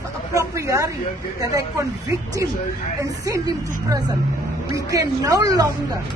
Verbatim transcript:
a proper hearing, that they convict him and send him to prison. We can no longer